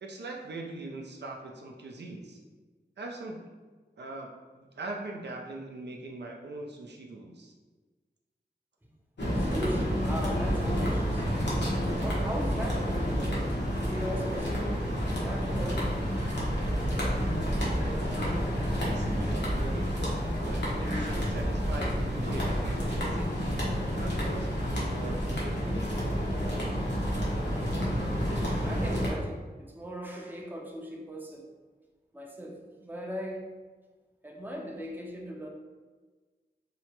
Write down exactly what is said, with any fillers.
It's like where to even start with some cuisines. I have some. Uh, I have been dabbling in making my own sushi rolls. I can imagine. It's more of a takeout sushi person myself, but I admire the dedication to learn.